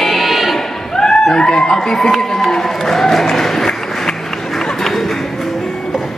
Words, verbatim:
There you go. I'll be forgiven now.